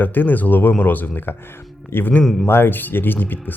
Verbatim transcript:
картини з головою морозивника. І вони мають різні підписи.